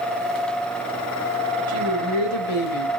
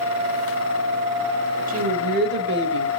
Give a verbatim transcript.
She would rear the baby.